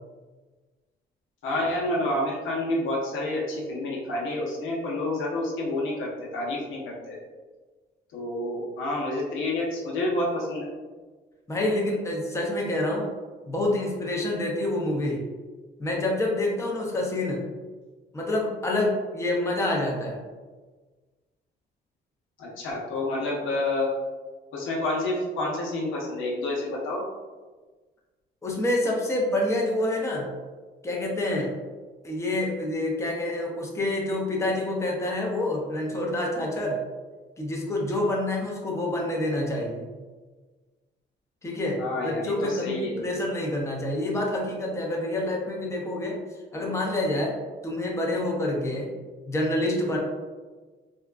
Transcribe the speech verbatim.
हाँ यार, मतलब आमिर खान ने बहुत सारी अच्छी फिल्में निकाली है उसने, पर लोग ज्यादा उसकी वो नहीं करते, तारीफ नहीं करते। तो हाँ, मुझे थ्री इडियट्स मुझे भी बहुत पसंद है। भाई लेकिन अ, सच में कह रहा हूँ, बहुत इंस्पिरेशन देती है वो मूवी। मैं जब जब देखता हूँ ना उसका सीन, मतलब अलग ये मजा आ जाता है। अच्छा, तो मतलब अ, उसमें कौन सी कौन से सीन पसंद है, एक दो ऐसे बताओ। उसमें सबसे बढ़िया जो वो है ना, क्या कहते हैं, ये, ये क्या कहते हैं, उसके जो पिताजी को कहता है वो रणछोड़ दास छाछर, कि जिसको जो बनना है ना उसको वो बनने देना चाहिए। ठीक है। हाँ यार, ये बच्चों तो पे कभी सही भी है। प्रेशर नहीं करना चाहिए, ये बात हकीकत है। अगर रियल लाइफ में भी देखोगे, अगर मान लिया जाए तुम्हें बड़े होकर के जर्नलिस्ट